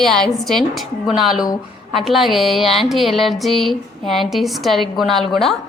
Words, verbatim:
accident గుణాలు, అట్లాగే anti allergy, anti historic గుణాలు కూడా